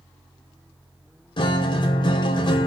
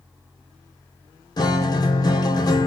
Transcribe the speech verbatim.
(no speech)